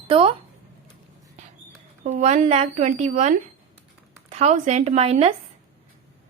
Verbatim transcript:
तो one lakh twenty one thousand minus